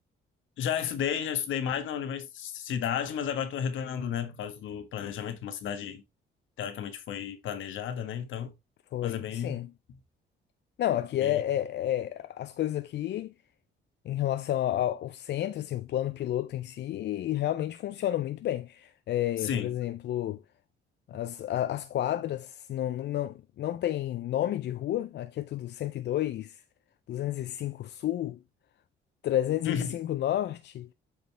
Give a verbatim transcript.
Já estudei, já estudei mais na universidade, mas agora estou retornando, né, por causa do planejamento. Uma cidade, teoricamente, foi planejada, né? Então, mas é Foi, bem, sim. Não, aqui bem... é, é, é- as coisas aqui em relação ao, ao centro, assim, o plano piloto em si, realmente funcionam muito bem. É, por Sim. exemplo, as, a- as quadras não, não, não tem nome de rua, aqui é tudo cento e dois, duzentos e cinco Sul, trezentos e cinco Norte.